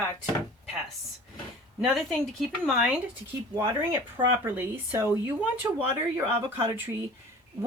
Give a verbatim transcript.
pests. Another thing to keep in mind, to keep watering it properly, so you want to water your avocado tree